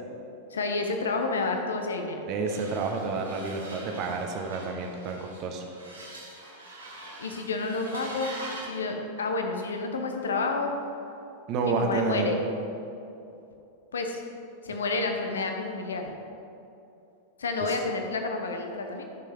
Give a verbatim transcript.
O sea, y ese trabajo me va a dar todo ese dinero. Ese trabajo te va a dar la libertad de pagar ese tratamiento tan costoso. Y si yo no lo tomo, si yo, ah bueno, si yo no tomo ese trabajo, no vas a tener. Muere. Pues se muere la enfermedad familiar. O sea, no voy a tener plata para pagar el tratamiento.